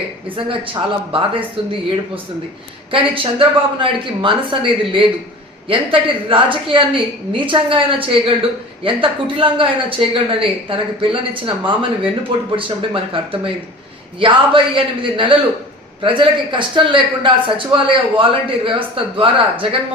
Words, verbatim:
నిజంగా చాలా బాధేస్తుంది, ఏడుపు వస్తుంది. కానీ చంద్రబాబు నాయుడికి మనసు అనేది లేదు. ఎంతటి రాజకీయాన్ని నీచంగా అయినా చేయగలడు, ఎంత కుటిలంగా అయినా చేయగలడు అని తనకి పిల్లనిచ్చిన మామని వెన్నుపోటు పొడిచినప్పుడే మనకు అర్థమైంది. యాభై ఎనిమిది నెలలు ప్రజలకి కష్టం లేకుండా సచివాలయ వాలంటీర్ వ్యవస్థ ద్వారా జగన్మోహన్